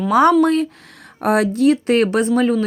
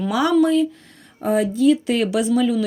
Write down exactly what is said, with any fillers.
мами, діти без малюночків.